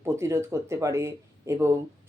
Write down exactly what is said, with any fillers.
প্রতিরোধ করতে পারে এবং